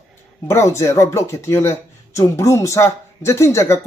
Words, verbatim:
brown je roadblock ke tiole chung broom sa je thing jaga